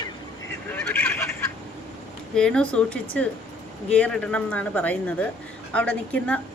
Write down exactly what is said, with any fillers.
രേണു സൂക്ഷിച്ച് ഗിയർ ഇടണം എന്നാണ് പറയുന്നത്. അവിടെ നിൽക്കുന്ന